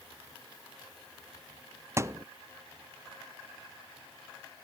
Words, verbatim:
(no speech)